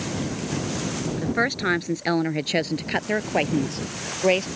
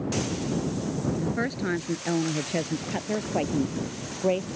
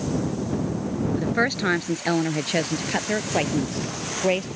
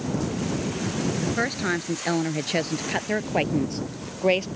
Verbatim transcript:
For the first time since Eleanor had chosen to cut their acquaintance, Grace